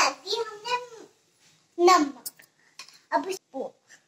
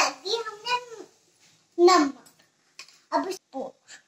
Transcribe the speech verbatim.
ताकि हमने नमक अब स्पून